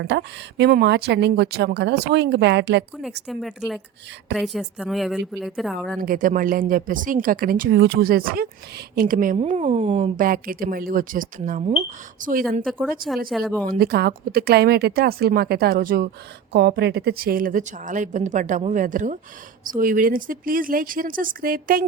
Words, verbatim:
అంట. మేము March ending వచ్చాము కదా, సో ఇంక bad luck, next time better luck try చేస్తాను అవైలబుల్ అయితే రావడానికి అయితే మళ్ళీ అని చెప్పేసి ఇంకా అక్కడి నుంచి వ్యూ చూసేసి ఇంక మేము బ్యాక్ అయితే మళ్ళీ వచ్చేస్తున్నాము. సో ఇదంతా కూడా చాలా చాలా బాగుంది. కాకపోతే క్లైమేట్ అయితే అసలు మాకైతే ఆ రోజు కోఆపరేట్ అయితే చేయలేదు, చాలా ఇబ్బంది పడ్డాము వెదరు. సో ఈ వీడియో నచ్చితే please like, share and subscribe. Thank